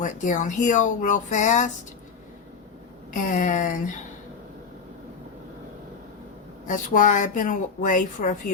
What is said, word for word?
Went downhill real fast, and that's why I've been away for a few